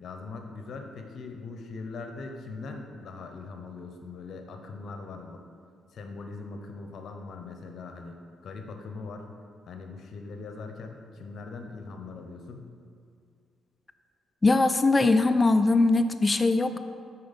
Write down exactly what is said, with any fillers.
Yazmak güzel. Peki bu şiirlerde kimden daha ilham alıyorsun? Böyle akımlar var mı? Sembolizm akımı falan var mesela, hani garip akımı var. Hani bu şiirleri yazarken kimlerden ilhamlar alıyorsun? Ya aslında ilham aldığım net bir şey yok